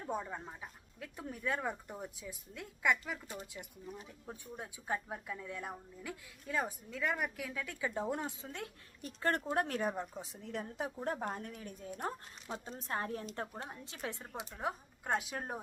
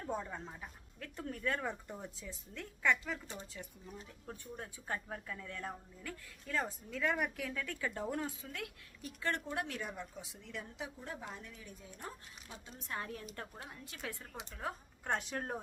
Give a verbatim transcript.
Border అనమాట with mirror వర్క్తో వచ్చేస్తుంది, కట్ వర్క్తో వచ్చేస్తుంది అనమాట. ఇప్పుడు చూడొచ్చు కట్ వర్క్ అనేది ఎలా ఉంది అని. ఇలా వస్తుంది. మిర్రర్ వర్క్ ఏంటంటే ఇక్కడ డౌన్ వస్తుంది, ఇక్కడ కూడా మిర్రర్ వర్క్ వస్తుంది. ఇదంతా కూడా బాందిని డిజైన్. మొత్తం శారీ అంతా కూడా మంచి పెసరపొట్టులో క్రషర్లో